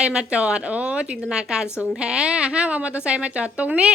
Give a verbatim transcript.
ค์มาจอดโอ้จินตนาการสูงแท้ห้ามเอามอเตอร์ไซค์มาจอดตรงนี้